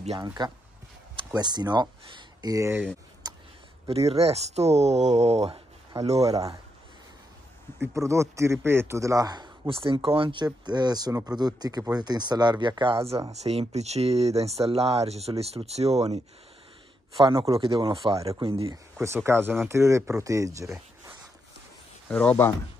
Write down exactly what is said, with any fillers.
bianca, questi no. E per il resto, allora, i prodotti, ripeto, della Wustem Concept eh, sono prodotti che potete installarvi a casa, semplici da installare, ci sono le istruzioni, fanno quello che devono fare, quindi in questo caso l'anteriore è proteggere, roba